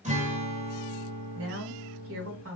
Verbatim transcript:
Now, here will pop.